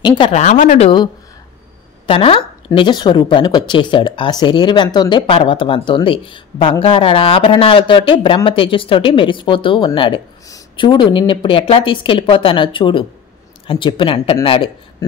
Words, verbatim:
ఇంకా రావణుడు తన నిజస్వరూపానికి వచ్చేసాడు. ఆ శరీరం ఎంత ఉంది, పర్వతం అంత ఉంది. బంగార ఆభరణాలతోటి బ్రహ్మ తేజస్తోటి మెరిసిపోతూ ఉన్నాడు. చూడు నిన్నిప్పుడు ఎట్లా తీసుకెళ్ళిపోతానో చూడు అని చెప్పి అంటున్నాడు.